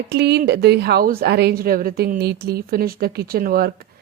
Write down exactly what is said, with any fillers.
I cleaned the house, arranged everything neatly, finished the kitchen work,